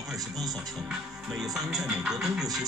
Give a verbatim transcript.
二十八号称，美方在美国东部时